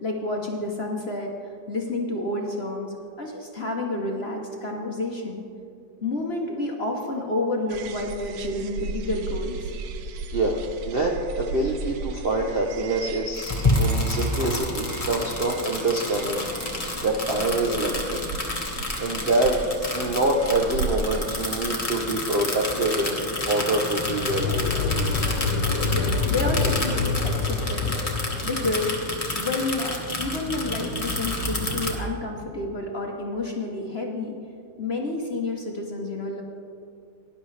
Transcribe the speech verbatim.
like watching the sunset, listening to old songs, or just having a relaxed conversation. Moment we often overlook while we're chasing the bigger goals. Yeah, that ability to find happiness is in simplicity comes from understanding that time is limited and that not every moment need to be protected in order to be valuable. They also because when even when life begins to feel uncomfortable or emotionally heavy, many senior citizens, you know, look